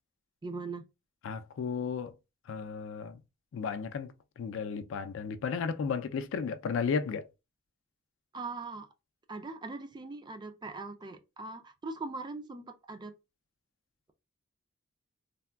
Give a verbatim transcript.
Gimana? Aku eh, mbaknya kan tinggal di Padang. Di Padang ada pembangkit listrik nggak? Pernah lihat nggak? Ah, ada ada di sini ada P L T A. Terus kemarin sempat ada